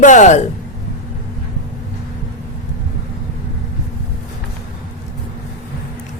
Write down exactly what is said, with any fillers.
ball.